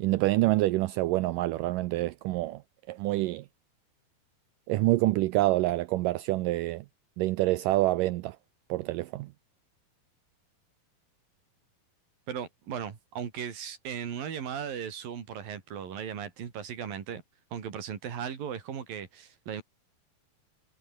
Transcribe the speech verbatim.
independientemente de que uno sea bueno o malo, realmente es como, es muy, es muy complicado la, la conversión de, de interesado a venta por teléfono. Pero bueno, aunque es en una llamada de Zoom, por ejemplo, una llamada de Teams, básicamente, aunque presentes algo, es como que la